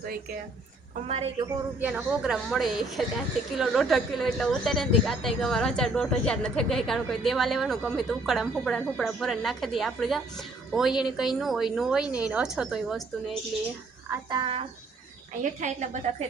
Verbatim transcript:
તો એ કે અમારે કે સો રૂપિયાના સો ગ્રામ મળે કે ત્યાંથી કિલો દોઢ કિલો એટલે ઉતારે નથી ગાતા કે અમારે હજાર દોઢ હજાર નથી ગઈ કારણ કોઈ દેવા લેવાનું ગમે તો ઉકળામાં ફૂકડા ફૂકડા ભરાને નાખી દઈએ આપણે જા હોય એને કંઈ ન હોય ન હોય ને એને અછત હોય વસ્તુને એટલે આ તા હેઠા એટલા બધા